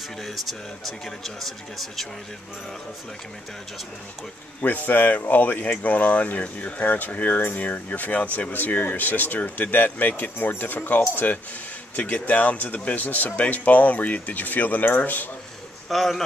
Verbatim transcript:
A few days to, to get adjusted, to get situated, but uh, hopefully I can make that adjustment real quick. With uh, all that you had going on, your your parents were here and your your fiance was here, your sister, did that make it more difficult to to get down to the business of baseball? And were you did you feel the nerves? Uh, no.